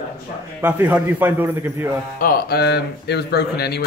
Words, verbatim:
Matthew, how did you find building the computer? Oh, um, it was broken anyway.